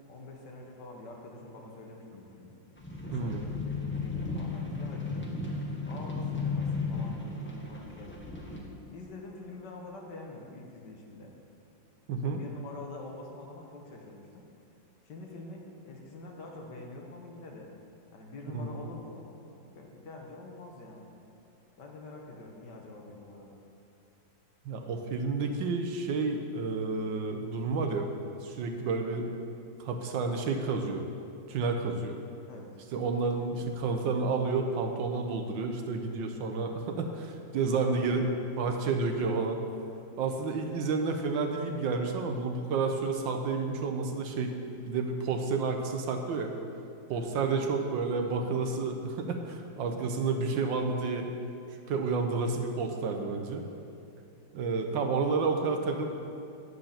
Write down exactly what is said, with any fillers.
on beş sene önce falan bir arkadaşım bana söylemişti. Hmm. İzledim çünkü ben o kadar beğenmedim ilk izleyişimde. Hı hı. Bir numaralı olması falan çok şaşırmıştım. Şimdi filmi eskisinden daha çok beğeniyorum ama yine de hani bir numara olur mu? Bence olmaz yani. Ben de merak ediyorum niye acaba bir numara? Ya o filmdeki şey e, durum var ya, sürekli böyle bir hapishanede şey kazıyor, tünel kazıyor. Evet. İşte onların işte kanıtlarını alıyor, pantolonuna dolduruyor, işte gidiyor sonra cezaevine gelip bahçeye döküyor falan. Aslında ilk izlenimde fena değil gibi gelmiş ama bunu bu kadar süre saklayabilmiş olması da şey, bir de bir posterin arkasına saklıyor ya. Poster de çok böyle bakılası, arkasında bir şey var mı diye şüphe uyandırası bir posterdi bence. Ee, tam oralara o kadar takıp